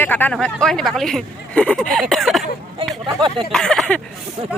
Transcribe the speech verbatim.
কাটা নহয় ঐ বাকলি